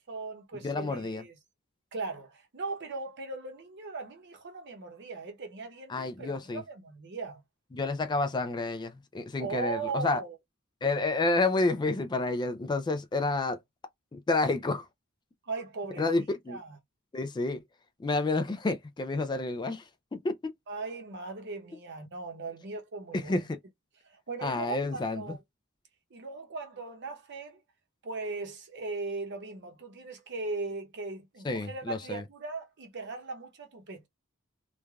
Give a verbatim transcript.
son, pues, Yo la mordía. seres claro. No, pero pero los niños a mí mi hijo no me mordía, ¿eh? Tenía dientes, Ay, pero a yo mí no sí. me mordía. Yo le sacaba sangre a ella, si sin quererlo. O sea, ¡Oh! e e era muy difícil para ella, entonces era trágico. Ay, Era difí pobrecita. sí, sí, me da miedo que que mi hijo salga igual. Ay, madre mía, no, no, el mío fue muy dulce. Bueno, y Ah, luego es un santo. cuando y luego cuando nacen, pues, eh, lo mismo, tú tienes que que coger Sí, a la lo sé. criatura y pegarla mucho a tu pecho.